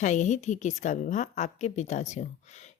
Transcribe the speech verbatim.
इच्छा यही थी कि इसका विवाह आपके पिता से हो।